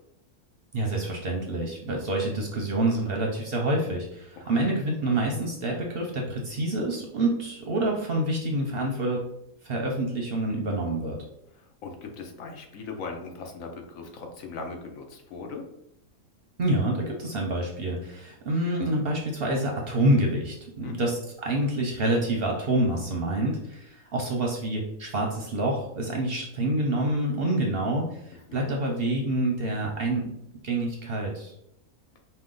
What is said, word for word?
Ja, selbstverständlich. Weil solche Diskussionen sind relativ sehr häufig. Am Ende gewinnt nur meistens der Begriff, der präzise ist und oder von wichtigen Verantwo Veröffentlichungen übernommen wird. Und gibt es Beispiele, wo ein unpassender Begriff trotzdem lange genutzt wurde? Ja, da gibt es ein Beispiel. Ähm, beispielsweise Atomgewicht, das eigentlich relative Atommasse meint. Auch sowas wie schwarzes Loch ist eigentlich streng genommen ungenau, bleibt aber wegen der Eingängigkeit.